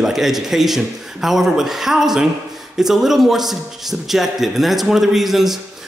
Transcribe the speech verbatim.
like education. However, with housing, it's a little more sub subjective, and that's one of the reasons